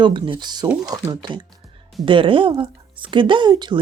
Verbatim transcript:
Щоб не всохнути, дерева скидають листя.